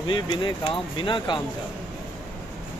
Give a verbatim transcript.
भी बिना काम बिना काम का